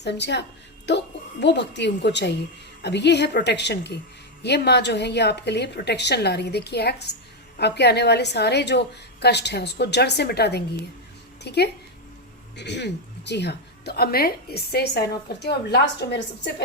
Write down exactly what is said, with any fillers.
समझे आप? तो वो भक्ति उनको चाहिए। अब ये है प्रोटेक्शन की, ये माँ जो है ये आपके लिए प्रोटेक्शन ला रही है। देखिए एक्स आपके आने वाले सारे जो कष्ट हैं उसको जड़ से मिटा देंगी है, ठीक है जी हाँ। तो अब मैं इससे साइन आउट करती हूँ। अब लास्ट जो मेरा सबसे